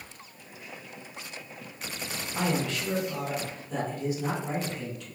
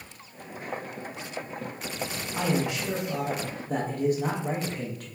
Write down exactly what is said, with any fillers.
I am sure, Clara, that it is not right of him to